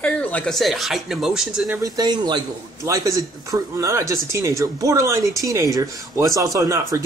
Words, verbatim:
like I said, heightened emotions and everything, like life as a, not just a teenager, borderline a teenager. Well, let's also not forget